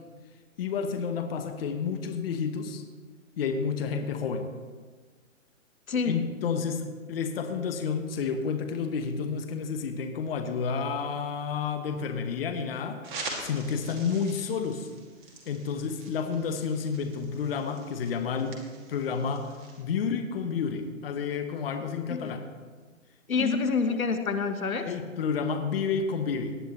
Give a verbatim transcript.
Y Barcelona pasa que hay muchos viejitos y hay mucha gente joven. Sí. Entonces, esta fundación se dio cuenta que los viejitos no es que necesiten como ayuda de enfermería ni nada, sino que están muy solos. Entonces, la fundación se inventó un programa que se llama el programa Viure con Viure, así como algo así en catalán. ¿Y eso qué significa en español, sabes? El programa Vive y Convive.